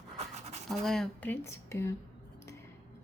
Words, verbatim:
Але, в принципі,